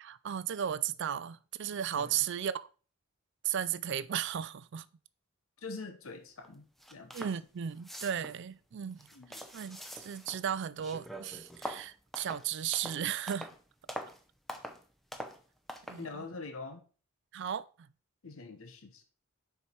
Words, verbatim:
哦，这个我知道，就是好对，吃又算是可以饱。就是嘴馋这样。嗯嗯，对，嗯，那你是知道很多 Shukran，不错。小知识。先聊到这里哦，好，谢谢你的时间。